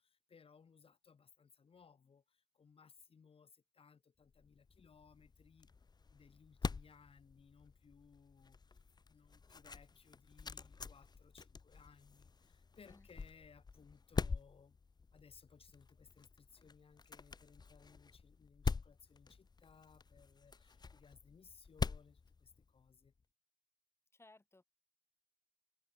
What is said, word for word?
però un usato abbastanza nuovo, con massimo settanta ottantamila chilometri degli ultimi anni, non più, non più vecchio di quattro cinque anni, perché appunto adesso poi ci sono tutte queste restrizioni anche per entrare in, ci- in circolazione in città, per i gas d'emissione, tutte queste cose. Certo.